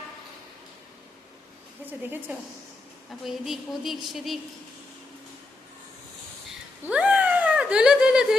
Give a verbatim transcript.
দেখেছো দেখেছো তারপর এদিক ওদিক সেদিক দুলু দুলু